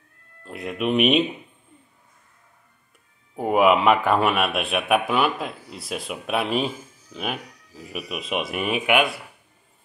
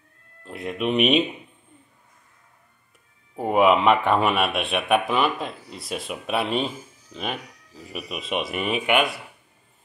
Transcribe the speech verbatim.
Hoje é domingo, a macarronada já está pronta, isso é só pra mim, né? Hoje eu tô sozinho em casa.